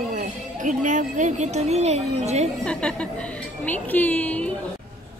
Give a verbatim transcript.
Kidnap करके तो नहीं ले मुझे मिकी।